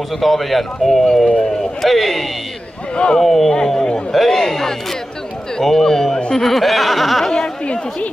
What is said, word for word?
是到位呀！哦，嘿，哦，嘿，哦，嘿。